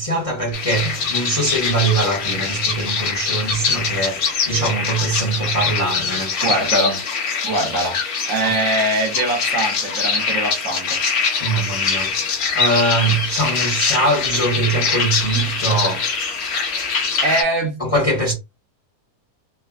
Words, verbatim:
Perché non so se rivaleva la pena, visto che non conoscevo nessuno che, diciamo, potesse un po' parlarne. Guardala, guardala, è devastante, veramente devastante. Mamma mia. Uh, c'è un messaggio che ti ha colpito? Eh... O qualche persona?